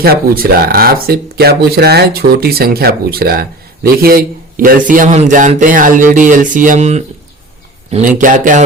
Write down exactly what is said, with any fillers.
क्या पूछ रहा है, आपसे क्या पूछ रहा है, छोटी संख्या पूछ रहा है। देखिए एलसीएम हम जानते हैं ऑलरेडी, एलसीएम में क्या क्या